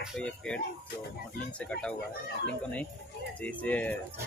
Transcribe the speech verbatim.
तो ये पेड़ जो मॉडलिंग से कटा हुआ है, मॉडलिंग तो नहीं, जैसे